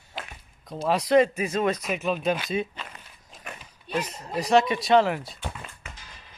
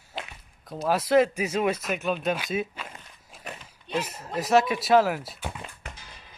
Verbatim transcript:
Come on, I swear these always take long, Dempsey. It's, it's like a challenge.